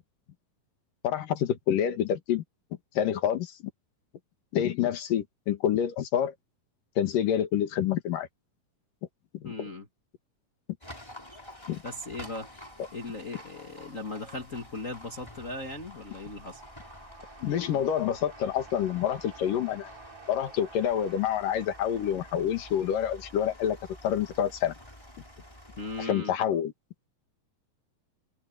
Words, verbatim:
فراح حاطط الكليات بترتيب تاني خالص. لقيت نفسي من كليه اثار تنسيق جالي كليه خدمه اجتماعيه. امم بس ايه بقى ايه اللي إيه إيه لما دخلت الكليه اتبسطت بقى يعني ولا ايه اللي حصل؟ مش موضوع اتبسطت، انا اصلا لما رحت الفيوم انا رحت وكده ويا جماعه وانا عايز احول وما احولش والورق ومش الورق، قال لك هتضطر ان انت تقعد سنه عشان امم تحول.